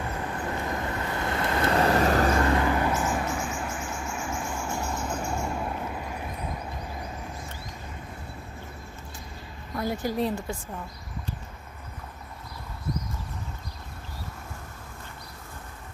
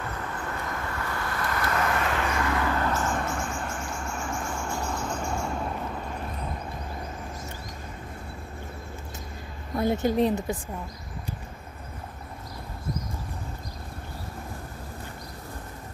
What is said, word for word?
Olha que lindo, pessoal.